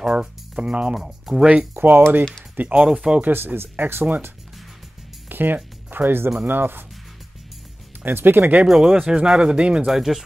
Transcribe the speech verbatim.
are phenomenal. Great quality. The autofocus is excellent. Can't praise them enough. And speaking of Gabriel Lewis, here's Night of the Demons. I just